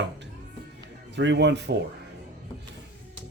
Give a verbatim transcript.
three one four.